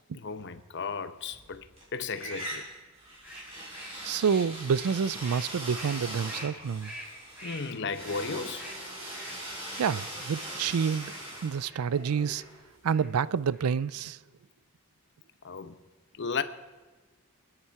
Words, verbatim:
Oh my god, but it's exactly. So businesses must defend themselves now. Hmm, like warriors? Yeah, with shield, the strategies, and the backup the planes. Oh, let